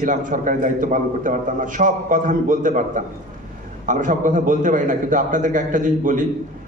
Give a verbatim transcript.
ছিলাম, সরকারের দায়িত্ব পালন করতে পারতাম না, সব কথা আমি বলতে পারতাম। আমরা সব কথা বলতে পারি না, কিন্তু আপনাদেরকে একটা জিনিস বলি,